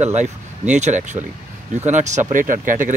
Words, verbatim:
the life nature actually. You cannot separate and categorize